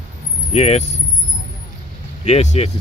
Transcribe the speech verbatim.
Yes. Yes, yes.